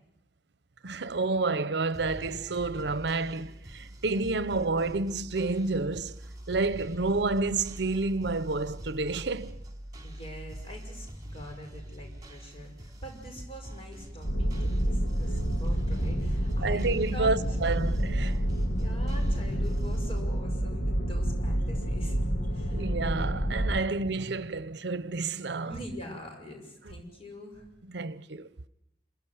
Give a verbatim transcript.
Oh my god, that is so dramatic. ten a m avoiding strangers like no one is stealing my voice today. Yes, I just got a bit like pressure. But this was nice topic to this this about today. I I think it was thought, fun. yeah, childhood was so awesome with those fantasies. Yeah, and I think we should conclude this now. Yeah, yes, thank you. Thank you.